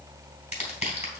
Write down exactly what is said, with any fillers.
(no speech)